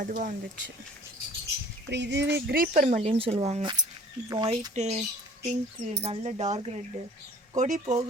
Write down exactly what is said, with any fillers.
அதுவாக வந்துச்சு. அப்புறம் இதுவே க்ரீப்பர் மல்லின்னு சொல்லுவாங்க. ஒயிட்டு, பிங்க்கு, நல்ல டார்க் ரெட்டு. கொடி போக